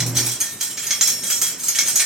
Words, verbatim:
(no speech)